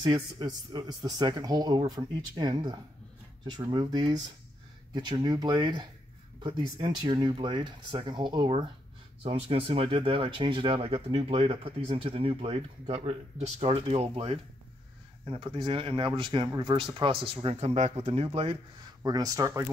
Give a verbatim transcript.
See, it's, it's, it's the second hole over from each end. Just remove these, get your new blade, put these into your new blade, second hole over. So I'm just going to assume I did that. I changed it out. I got the new blade. I put these into the new blade. Got rid, discarded the old blade. And I put these in. And now we're just going to reverse the process. We're going to come back with the new blade. We're going to start by going